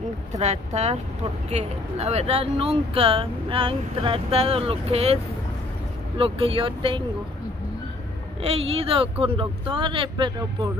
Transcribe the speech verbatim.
tratar, porque la verdad nunca me han tratado lo que es lo que yo tengo. Uh-huh. He ido con doctores, pero por